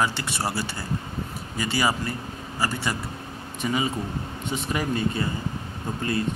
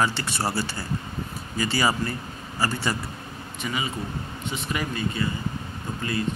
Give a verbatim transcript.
हार्दिक स्वागत है। यदि आपने अभी तक चैनल को सब्सक्राइब नहीं किया है तो प्लीज़